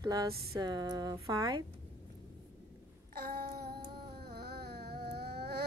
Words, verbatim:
plus uh, five. Uh,